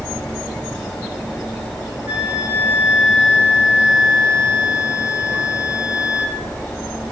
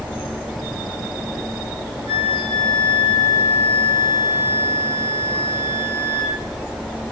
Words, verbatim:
(no speech)